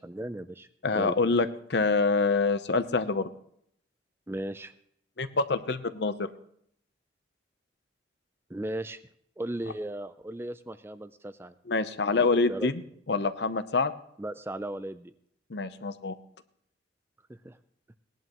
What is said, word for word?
فنان يا باشا، آه، يلا. أقول لك آه، سؤال سهل برضه. ماشي. مين بطل فيلم الناظر؟ ماشي، قول لي قول لي اسمه عشان بنسى ساعات. ماشي، علاء ولي اختيارات. الدين ولا محمد سعد؟ بس علاء ولي الدين. ماشي مظبوط.